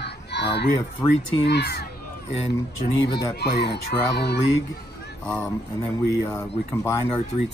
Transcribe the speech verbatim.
Uh, we have three teams in Geneva that play in a travel league, um, and then we uh, we combined our three